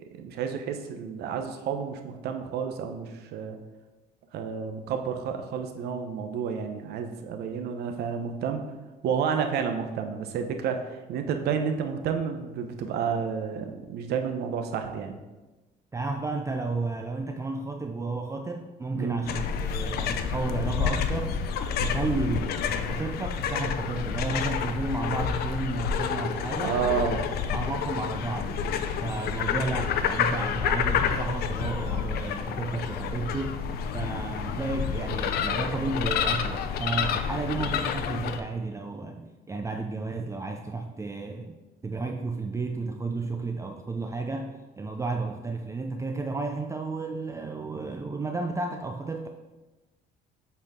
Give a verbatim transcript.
مش عايزه يحس ان اعز صحابه مش مهتم خالص، او مش آه، مكبر خ- خالص دماغه من الموضوع. يعني عايز ابينه ان انا فعلا مهتم، وهو انا فعلا مهتم. بس هي الفكره ان انت تبين ان انت مهتم ب- بتبقى مش دايما الموضوع سهل يعني. تعرف بقى انت لو لو انت كمان خاطب وهو خاطب، ممكن مم. عشان ت- تقوي العلاقة اكتر، تخلي خطيبتك تصاحب خطيبتك، اللي هو مثلا تنزلوا مع بعض في يوم خروجه ولا حاجة، اه تعرفهم على بعض. فالموضوع لا، انت عندك صاحبك وخطيبتك وخطيبته، فهتلاقي يعني العلاقة بينهم بقت اقوى. ففي الحالة دي ممكن تروح في البيت عادي، لو يعني بعد الجواز لو عايز تروح ت- تبارك له في البيت وتاخد له شوكليت او تاخد له حاجة، الموضوع هيبقى مختلف، لان انت كده كده رايح انت وال... وال- والمدام بتاعتك او خطيبتك.